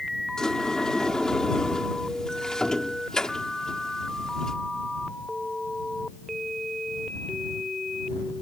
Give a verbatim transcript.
(no speech)